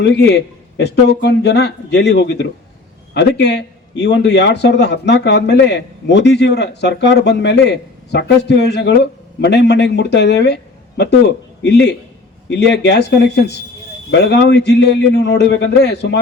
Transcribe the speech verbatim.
ಎಷ್ಟೋ ಕೊಂದು ಜನ ಜೈಲಿಗೆ ಹೋಗಿದ್ರು. ಅದಕ್ಕೆ ಈ ಒಂದು ಎರಡ್ ಸಾವಿರದ ಹದಿನಾಲ್ಕು ಆದಮೇಲೆ ಮೋದಿಜಿಯವರ ಸರ್ಕಾರ ಬಂದ ಮೇಲೆ ಸಾಕಷ್ಟು ಯೋಜನೆಗಳು ಮನೆ ಮನೆಗೆ ಮುಟ್ತಾ ಇದ್ದೇವೆ. ಮತ್ತು ಇಲ್ಲಿ ಇಲ್ಲಿಯ ಗ್ಯಾಸ್ ಕನೆಕ್ಷನ್ಸ್ ಬೆಳಗಾವಿ ಜಿಲ್ಲೆಯಲ್ಲಿ ನೀವು ನೋಡಬೇಕಂದ್ರೆ ಸುಮಾರು